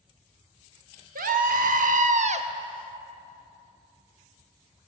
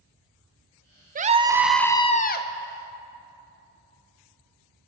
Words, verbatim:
(no speech)